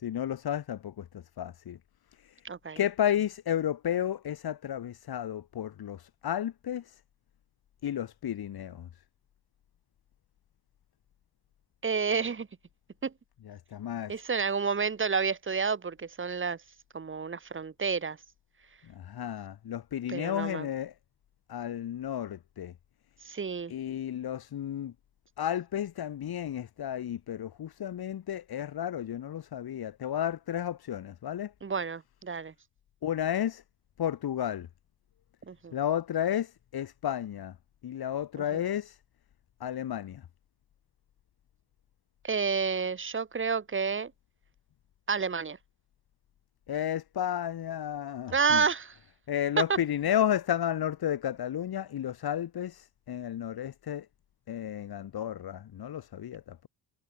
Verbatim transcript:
Si no lo sabes, tampoco estás fácil. Okay. ¿Qué país europeo es atravesado por los Alpes y los Pirineos? Eh... Ya está mal. Eso en algún momento lo había estudiado porque son las como unas fronteras. Ajá. Los Pirineos no en me... el, al norte. Sí. Y los Alpes también está ahí, pero justamente es raro, yo no lo sabía. Te voy a dar tres opciones, ¿vale? Bueno, dale. Una es Portugal, uh-huh. La otra es España y la otra uh-huh. es Alemania. Eh, yo creo que Alemania. España. ¡Ah! Eh, los Pirineos están al norte de Cataluña y los Alpes en el noreste en Andorra. No lo sabía tampoco.